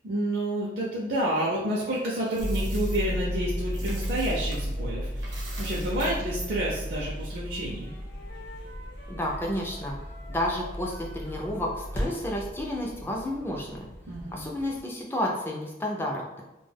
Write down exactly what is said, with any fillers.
Ну, вот это да. А вот насколько сотрудники уверенно действуют при настоящих сбоях? Вообще, бывает ли стресс даже после учений? Да, конечно, даже после тренировок стресс и растерянность возможны, Мгм. особенно если ситуация нестандартная.